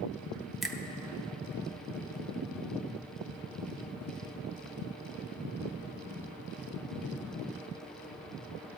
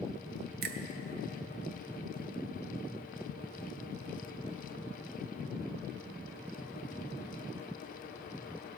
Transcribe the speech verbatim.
(no speech)